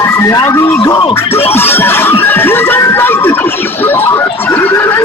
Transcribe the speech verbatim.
Here we go! You don't like it!